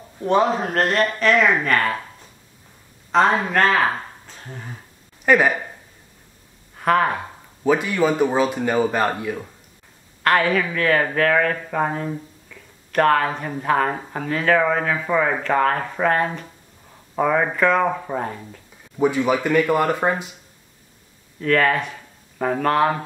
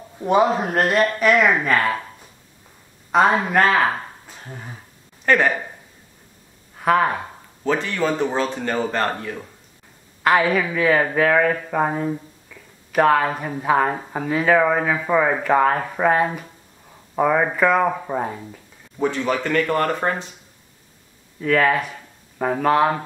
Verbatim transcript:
Welcome to the internet. I'm Matt. Hey, Matt. Hi. What do you want the world to know about you? I can be a very funny guy sometimes. I'm either looking for a guy friend or a girlfriend. Would you like to make a lot of friends? Yes. My mom